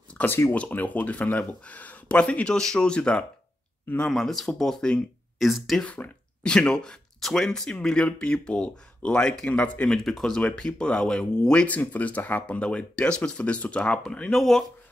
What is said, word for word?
because he was on a whole different level. But I think it just shows you that, nah, man, this football thing is different. You know, twenty million people liking that image because there were people that were waiting for this to happen, that were desperate for this to, to happen. And you know what?